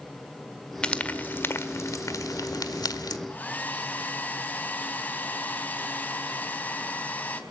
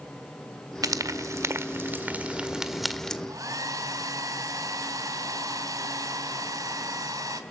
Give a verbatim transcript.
(no speech)